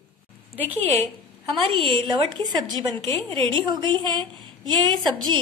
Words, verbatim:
देखिए हमारी ये लवट की सब्जी बनके रेडी हो गई है। ये सब्जी